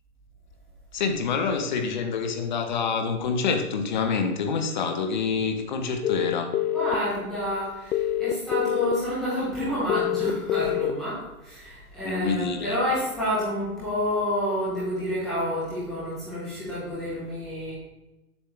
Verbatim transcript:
Senti, ma allora mi stai dicendo che sei andata ad un concerto ultimamente? Com'è stato? Che, che concerto era? Guarda, è stato, sono andata il primo maggio a Roma, Non mi eh, però dire. è stato un po', devo dire, caotico, non sono riuscita a godermi